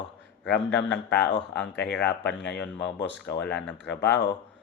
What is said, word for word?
Ramdam ng tao ang kahirapan ngayon mga boss, kawalan ng trabaho,